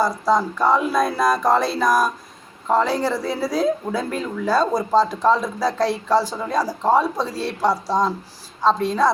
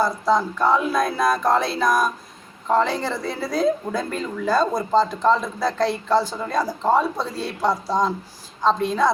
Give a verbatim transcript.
பார்த்தான். கால்னா என்ன? காலைனா காலைங்கிறது என்னது? உடம்பில் உள்ள ஒரு பார்ட்டு. கால் இருக்குதா, கை கால் சொல்கிறோம் இல்லையா, அந்த கால் பகுதியை பார்த்தான் அப்படின்னு